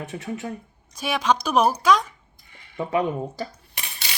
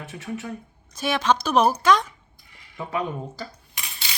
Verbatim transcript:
좀 천천히. 제이야 밥도 먹을까? 떡밥도 먹을까?